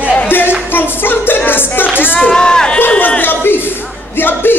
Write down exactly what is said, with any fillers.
They confronted the status quo. What was their beef? Their beef